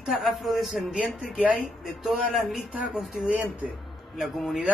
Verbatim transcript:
afrodescendiente que hay de todas las listas constituyentes. La comunidad